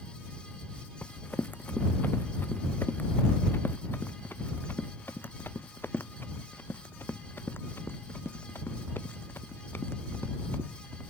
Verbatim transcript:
(no speech)